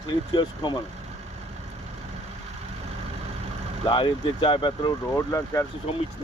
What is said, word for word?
Clean చేసుకోమని. దాని తెచ్చి పెద్దలు రోడ్లను కలిసి సొమ్ము ఇచ్చింది.